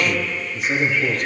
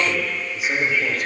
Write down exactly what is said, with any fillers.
The second port